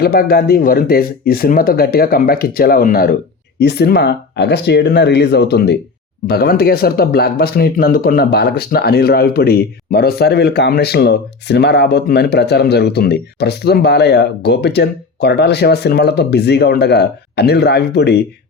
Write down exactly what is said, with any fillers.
మేనకా గాంధీ, వరుణ్ తేజ్ ఈ సినిమాతో గట్టిగా కంబ్యాక్ ఇచ్చేలా ఉన్నారు. ఈ సినిమా ఆగస్టు ఏడున రిలీజ్ అవుతుంది. భగవంత్ కేసర్తో బ్లాక్ బస్టర్ హిట్ను అందుకున్న బాలకృష్ణ, అనిల్ రావిపూడి మరోసారి వీళ్ళ కాంబినేషన్లో సినిమా రాబోతుందని ప్రచారం జరుగుతుంది. ప్రస్తుతం బాలయ్య, గోపిచంద్, కొరటాల శివ సినిమాలతో బిజీగా ఉండగా అనిల్ రావిపూడి